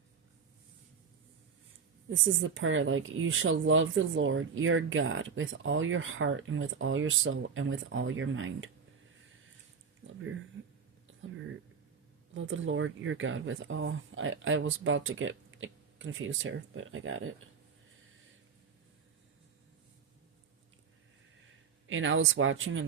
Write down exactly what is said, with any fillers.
This is the prayer, like, you shall love the Lord your God with all your heart and with all your soul and with all your mind. Love your, love your, love the Lord your God with all. I, I was about to get like, confused here, but I got it. And I was watching and